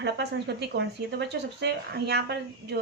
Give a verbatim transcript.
हड़प्पा संस्कृति कौन सी है? तो बच्चों सबसे यहाँ पर जो